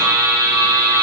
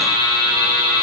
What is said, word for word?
(no speech)